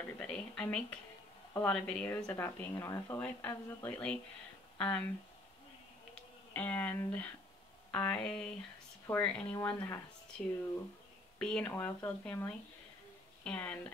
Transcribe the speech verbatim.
everybody. I make a lot of videos about being an oilfield wife as of lately, um, and I support anyone that has to be an oilfield family, and